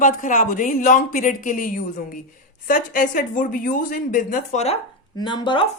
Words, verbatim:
उत्पाद खराब हो जाएंगी, लॉन्ग पीरियड के लिए यूज होंगी। सच asset would be use in business for a number of